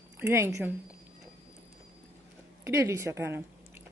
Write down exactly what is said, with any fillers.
Gente, que delícia, cara.